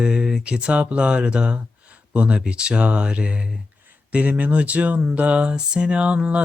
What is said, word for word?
Kitaplarda buna bir çare, dilimin ucunda seni anlat.